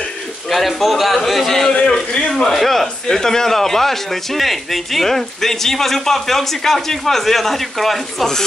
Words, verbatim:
O cara é folgado, viu, gente? O Cris, mano. Ele também andava abaixo, Dentinho? Tem, Dentinho? É? Dentinho fazia o papel que esse carro tinha que fazer, andar de cross.